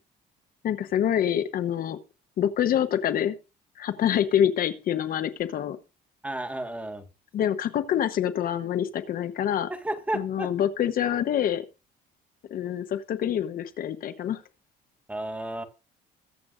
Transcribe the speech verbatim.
なんかすごい、あの、牧場とかで働いてみたいっていうのもあるけど、ああ、うんうん。でも過酷な仕事はあんまりしたくないから、あの、牧場で、うん、ソフトクリームの人やりたいかな。ああ。